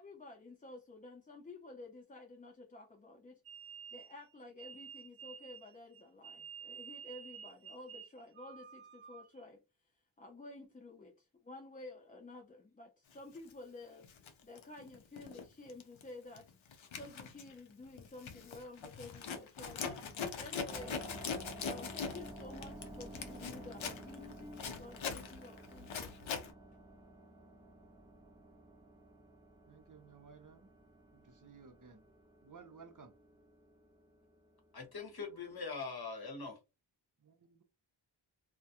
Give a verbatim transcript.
everybody in South Sudan. Some people, they decided not to talk about it. They act like everything is okay, but that is a lie. It hit everybody, all the tribe, all the sixty-four tribe are going through it one way or another. But some people, they, they kind of feel ashamed to say that Salva Kiir is doing something wrong because it's a tribe. Anyway, um, thank you so much for giving me the opportunity. Thank you, Nyawaira. Good to see you again. Well, welcome. I think should be me, uh, Elno.